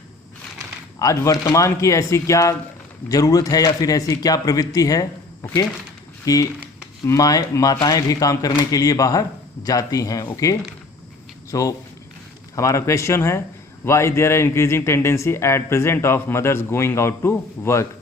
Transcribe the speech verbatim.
आज वर्तमान की ऐसी क्या ज़रूरत है या फिर ऐसी क्या प्रवृत्ति है, ओके, कि माए माताएं भी काम करने के लिए बाहर जाती हैं। ओके, सो हमारा क्वेश्चन है, Y there are increasing tendency at present of mother's going out to work.